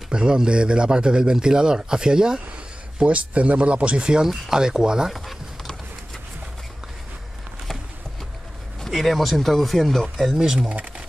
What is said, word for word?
perdón, de, de la parte del ventilador hacia allá, pues tendremos la posición adecuada. Iremos introduciendo el mismo